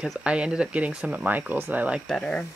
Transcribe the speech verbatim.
because I ended up getting some at Michael's that I like better.